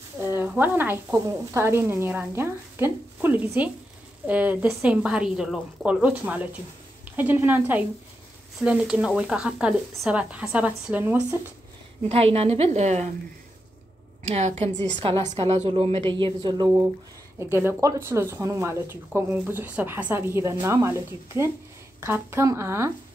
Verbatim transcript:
وانا نعيكم تقرين نيرانديا كن كل جزء دسين بحري يدلهم قلعوت مالتي هجن حنا نتايو سلنجنا ወይ ካካል ሰባት ሐሳባት ስለንወስድ እንታይና ንብል ከምዚ ስካላ ስካላ ዘሎ መደየብ ዘሎ ገለ ቆልጥ ስለዝኾኑ ማለት እዩ ኮሙ ብዙሕ ሰብ ሐሳብ ይሄበና ማለት እዩ ግን ካብከም አ